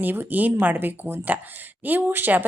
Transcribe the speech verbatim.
ನೀವು ಏನು ಮಾಡಬೇಕು ಅಂತ. ನೀವು ಶಬರಿ